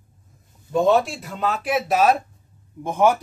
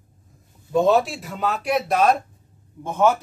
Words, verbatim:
बहुत ही धमाकेदार, बहुत